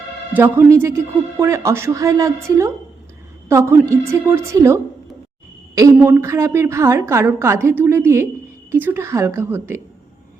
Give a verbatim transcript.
যখন নিজেকে খুব করে অসহায় লাগছিল তখন ইচ্ছে করছিল এই মন খারাপের ভার কারোর কাঁধে তুলে দিয়ে কিছুটা হালকা হতে,